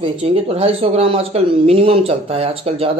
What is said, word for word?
बेचेंगे तो ढाई सौ ग्राम आजकल मिनिमम चलता है, आजकल ज़्यादा